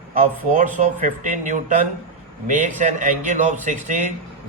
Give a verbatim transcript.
a force of fifteen Newton makes an angle of sixty